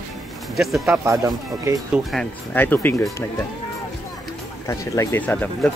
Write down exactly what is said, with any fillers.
Just the top, Adam. Okay, two hands, I two fingers like that. Touch it like this, Adam. Look.